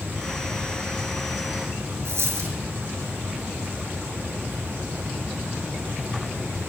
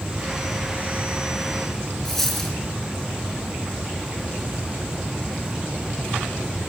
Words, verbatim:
(no speech)